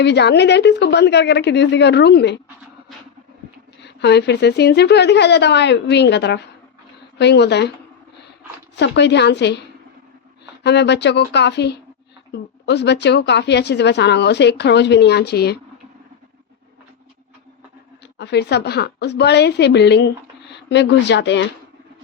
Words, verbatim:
अभी जानने देर थी इसको बंद करके रखी थी उसी का रूम में। हमें फिर से सीन शिफ्ट कर दिखाया जाता है हमारे विंग का तरफ। विंग बोलता है सबको ही ध्यान से, हमें बच्चों को काफ़ी उस बच्चे को काफ़ी अच्छे से बचाना होगा, उसे एक खरोच भी नहीं आना चाहिए। और फिर सब हाँ उस बड़े से बिल्डिंग में घुस जाते हैं।